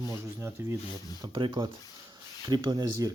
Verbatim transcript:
Можу зняти відео, наприклад, кріплення зірки.